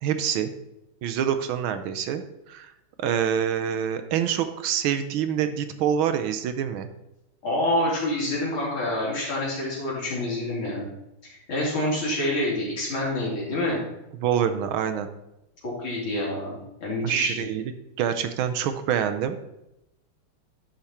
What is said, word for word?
Hepsi, yüzde doksanı neredeyse. Ee, en çok sevdiğim de Deadpool var ya, izledin mi? Aa, çok izledim kanka ya. Üç tane serisi var. Üçünü de izledim ya. En sonuncusu şeyleydi. X-Men'leydi değil mi? Wolverine aynen. Çok iyiydi ya. Yani Aşırı müthişti. iyiydi. Gerçekten çok beğendim.